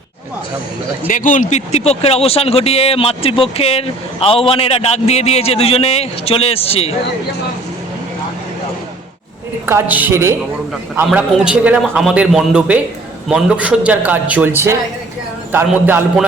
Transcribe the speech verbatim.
দেখুন, পিতৃপক্ষের অবসান ঘটিয়ে মাতৃপক্ষের আহ্বানে এরা ডাক দিয়ে দিয়েছে, দুজনে চলে এসছে। কাজ সেরে আমরা পৌঁছে গেলাম আমাদের মণ্ডপে। মণ্ডপসজ্জার কাজ চলছে, তার মধ্যে আলপনা